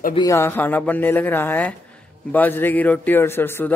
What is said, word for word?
अभी यहाँ खाना बनने लग रहा है, बाजरे की रोटी और सरसों